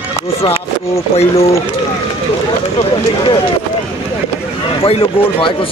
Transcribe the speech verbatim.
दोस्रो हाफको पहिलो पहिलो गोल भएको